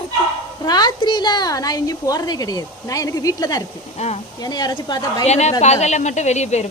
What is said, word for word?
ராத்திரியில நான் எங்கேயும் போறதே கிடையாது. நான் எனக்கு வீட்டுல தான் இருப்பேன். ஏன்னா யாராச்சும் பார்த்தா பகல மட்டும் வெளியே போயிருவேன்.